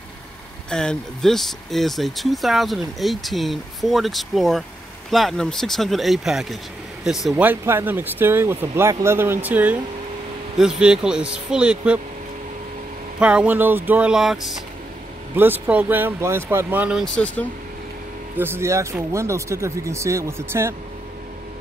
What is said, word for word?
And this is a two thousand eighteen Ford Explorer Platinum six hundred A package. It's the white platinum exterior with a black leather interior. This vehicle is fully equipped. Power windows, door locks, Bliss program, blind spot monitoring system. This is the actual window sticker, if you can see it, with the tint.